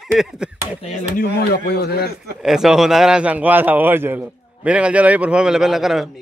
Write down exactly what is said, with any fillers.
Este es el único modo que puedo hacer. Eso es una gran sanguada, óyelo. Miren al hielo ahí, por favor, me le ven la cara.